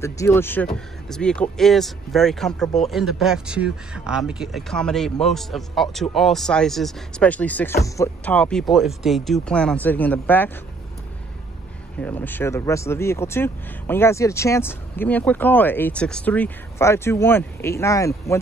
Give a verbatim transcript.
the dealership. This vehicle is very comfortable in the back too. Um, it can accommodate most of all, to all sizes, especially six foot tall people if they do plan on sitting in the back. Here, let me show the rest of the vehicle too. When you guys get a chance, give me a quick call at eight six three, five two one, eight nine one.